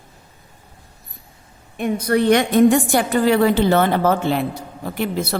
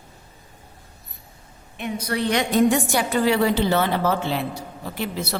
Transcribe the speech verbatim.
And so here in this chapter we are going to learn about length. Okay, so